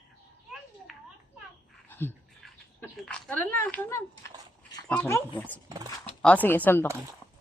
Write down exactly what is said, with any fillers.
Tara na, tara na. Okay. Oh, sige, suntok.